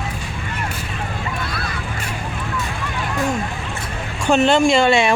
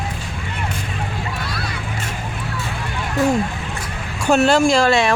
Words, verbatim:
คนเริ่มเยอะแล้ว